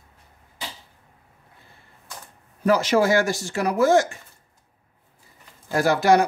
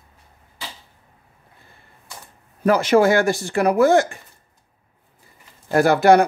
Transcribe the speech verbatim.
Not sure how this is going to work, as I've done it